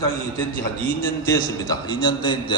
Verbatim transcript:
시작이 된 지 한 이 년 됐습니다. 이 년 됐는데